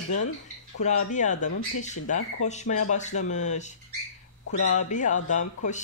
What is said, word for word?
Kadın kurabiye adamın peşinden koşmaya başlamış. Kurabiye adam koş